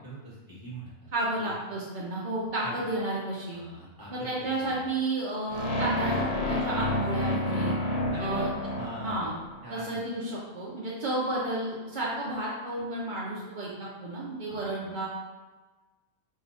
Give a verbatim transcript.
खावं लागतंच त्यांना. हो, ताकद देणारं मशीन. मग त्याच्यासाठी अ, तांदळाच्या पिठाच्या आंबोळ्या वगैरे अ, अरे वाह! हां. हां, त्या तसं देऊ शकतो. म्हणजे चव बदल सारखा भात खाऊन पण माणूस वैतागतो ना, ते वरण-भात